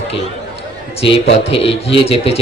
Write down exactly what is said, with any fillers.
যে পথে এগিয়ে যেতে